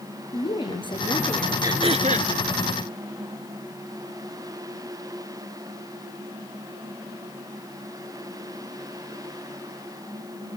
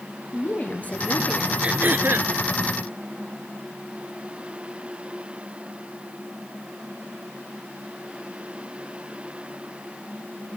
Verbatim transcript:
Miriam said nothing after